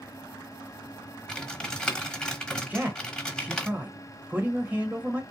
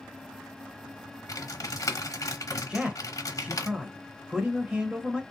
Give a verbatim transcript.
Jack, she cried, putting her hand over my